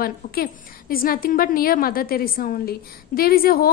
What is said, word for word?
one. Okay, is nothing but near Mother Teresa only. There is a home